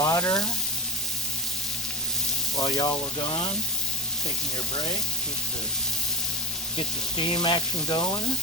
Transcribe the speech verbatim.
water while y'all were gone, taking your break, keep the, get the steam action going.